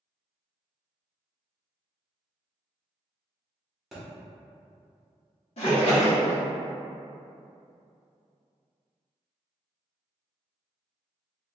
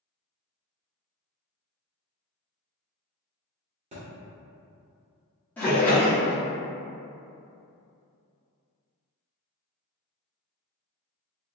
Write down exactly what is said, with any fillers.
(no speech)